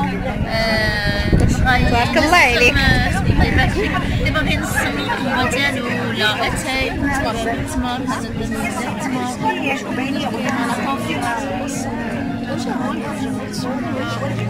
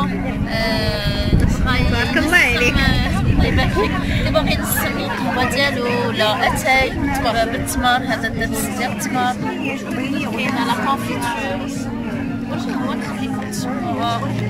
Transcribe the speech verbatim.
تبغي تبغي نسمي القبه ديالو ولا اتاي تبغي بالتمر. هذا الدرس ديال التمر كاين على خفيف.